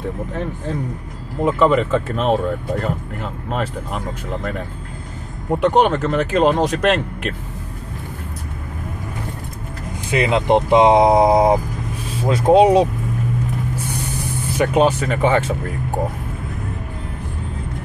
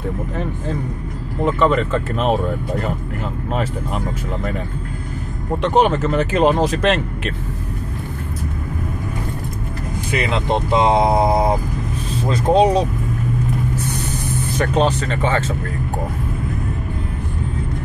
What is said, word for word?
Mutta en, en, mulle kaverit kaikki nauroi, että ihan, ihan naisten annoksella menen. Mutta kolmekymmentä kiloa nousi penkki. Siinä tota, olisiko ollut se klassinen kahdeksan viikkoa.